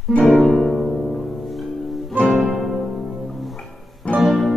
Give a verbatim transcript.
(no speech)